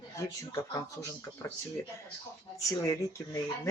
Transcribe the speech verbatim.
Дівчинка, француженка, працює цілий рік і в неї не